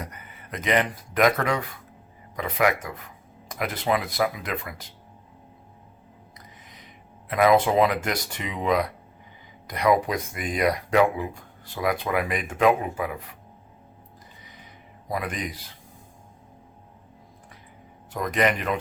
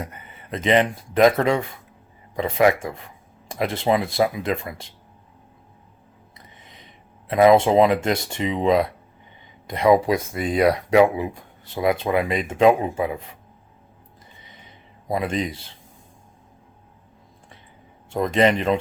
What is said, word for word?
Again, decorative, but effective. I just wanted something different. And I also wanted this to uh, to help with the uh, belt loop. So that's what I made the belt loop out of. One of these. So again, you don't